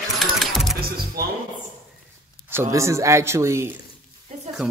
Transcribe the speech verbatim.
This is flown. So um, this is actually this is com